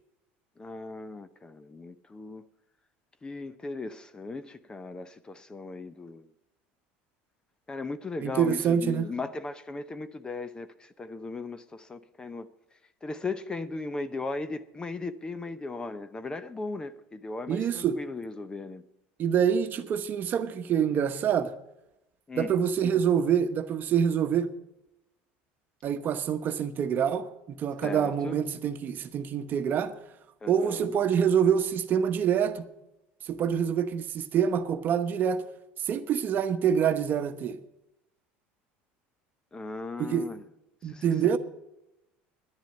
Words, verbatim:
Ah, cara, muito. Que interessante, cara, a situação aí do. Cara, é muito É legal isso. interessante, né? Matematicamente é muito dez, né? Porque você está resolvendo uma situação que cai numa. Interessante caindo em uma I D O, uma I D P e uma I D O, né? Na verdade é bom, né? Porque I D O é mais Isso. tranquilo de resolver, né? E daí, tipo assim, sabe o que que é engraçado? Dá para Hum, você resolver, dá para você resolver a equação com essa integral. Então, a cada certo. momento você tem que, você tem que integrar. Ou você Aham. pode resolver o sistema direto. Você pode resolver aquele sistema acoplado direto, sem precisar integrar de zero a t. Ah, Porque, esse, esse, entendeu?